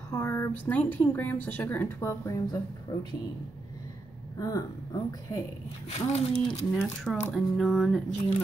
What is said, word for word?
carbs, nineteen grams of sugar, and twelve grams of protein. Um, okay. Only natural and non-G M O